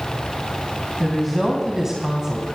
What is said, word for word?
The result of this consult